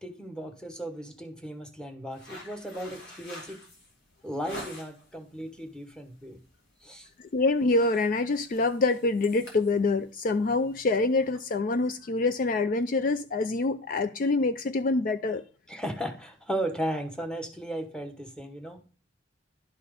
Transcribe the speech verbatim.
ticking boxes or visiting famous landmarks. It was about experiencing life in a completely different way. Same here, and I just love that we did it together. Somehow, sharing it with someone who's curious and adventurous as you actually makes it even better. Oh, thanks. Honestly, I felt the same, you know.